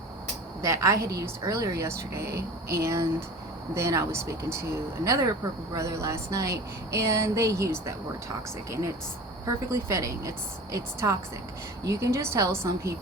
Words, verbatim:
that I had used earlier yesterday, and then I was speaking to another Purple brother last night, and they used that word toxic, and it's perfectly fitting. It's it's toxic. You can just tell some people